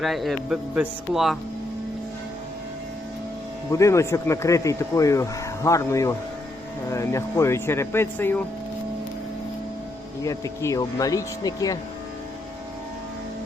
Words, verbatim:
без скла. Будиночок накритий такою гарною е, м'якою черепицею. Є такі обналічники.